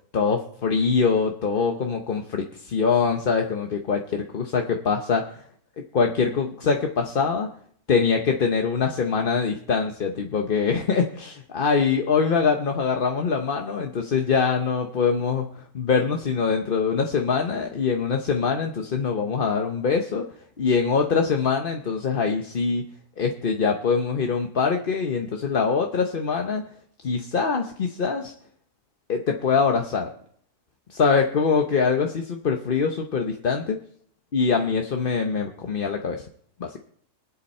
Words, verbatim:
todo frío, todo como con fricción, ¿sabes? Como que cualquier cosa que pasa, cualquier cosa que pasaba tenía que tener una semana de distancia, tipo que, ay, hoy me aga- nos agarramos la mano, entonces ya no podemos vernos sino dentro de una semana y en una semana entonces nos vamos a dar un beso y en otra semana entonces ahí sí, este, ya podemos ir a un parque y entonces la otra semana quizás, quizás eh, te pueda abrazar. ¿Sabes? Como que algo así súper frío, súper distante. Y a mí eso me, me comía la cabeza, básicamente.